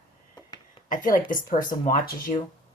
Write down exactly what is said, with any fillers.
I feel like this person watches you.